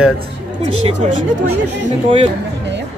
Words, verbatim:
كلشي كلشي نيطوياج نيطوياج